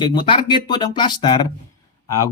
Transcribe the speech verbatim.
Kay mo target po ang cluster, uh,